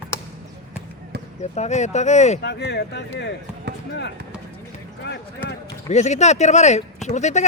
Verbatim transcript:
Atake, atake. Atake, atake. Na. Cut, cut. Bigay sa gitna, tira pare. Rotate ka.